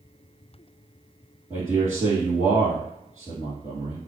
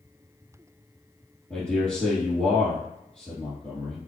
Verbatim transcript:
I dare say you are, said Montgomery.